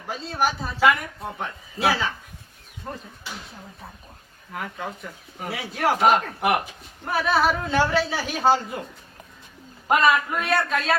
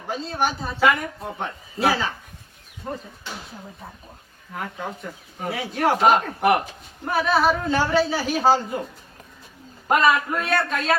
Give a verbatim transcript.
બની વાત હાચાને ઓપર ને ના હું છે સવા તારકો હા ચાલશે ને જીઓ ભાગ હા મારા હારું નવરાઈ નહીં હાલ જો પણ આટલું યાર કયા